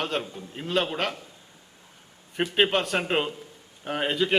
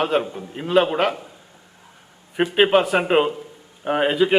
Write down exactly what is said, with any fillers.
జరుగుతుంది. ఇందులో కూడా ఫిఫ్టీ పర్సెంట్ ఎడ్యుకేషన్